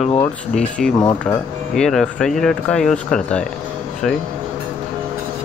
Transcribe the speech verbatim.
Volts DC motor ये refrigerator का use करता है। सही